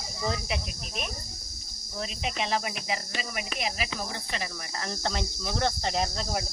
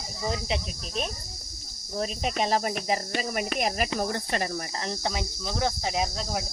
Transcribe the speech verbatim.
గోరింట చెట్టు ఇది. గోరింటకి ఎలా పండి ఎర్రగా పండితే ఎర్రటి మొగుడు వస్తాడు అనమాట. అంత మంచి మొగుడు వస్తాడు ఎర్రగా పండి.